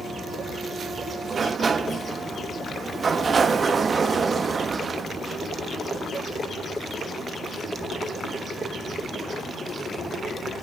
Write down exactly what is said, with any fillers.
(no speech)